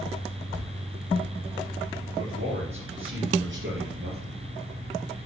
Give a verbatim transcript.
With Lawrence, see for study, huh?